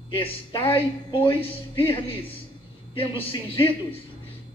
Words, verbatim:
Estai, pois, firmes, tendo cingidos